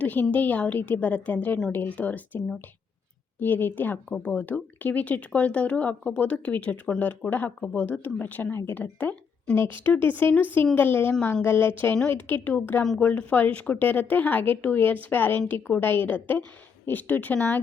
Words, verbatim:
ಇದು ಹಿಂದೆ ಯಾವ ರೀತಿ ಬರುತ್ತೆ ಅಂದರೆ ನೋಡಿ, ಇಲ್ಲಿ ತೋರಿಸ್ತೀನಿ ನೋಡಿ. ಈ ರೀತಿ ಹಾಕ್ಕೋಬೋದು. ಕಿವಿ ಚುಚ್ಕೊಳ್ದವರು ಹಾಕ್ಕೋಬೋದು, ಕಿವಿ ಚುಚ್ಕೊಂಡವ್ರು ಕೂಡ ಹಾಕ್ಕೋಬೋದು. ತುಂಬ ಚೆನ್ನಾಗಿರುತ್ತೆ. ನೆಕ್ಸ್ಟು ಡಿಸೈನು ಸಿಂಗಲ್ ಎಳೆ ಮಾಂಗಲ್ಯ ಚೈನು. ಇದಕ್ಕೆ ಟೂ ಗ್ರಾಮ್ ಗೋಲ್ಡ್ ಫಾಲಿಶ್ ಕೊಟ್ಟಿರುತ್ತೆ, ಹಾಗೆ ಟೂ ಇಯರ್ಸ್ ವ್ಯಾರಂಟಿ ಕೂಡ ಇರುತ್ತೆ. ಇಷ್ಟು ಚೆನ್ನಾಗಿ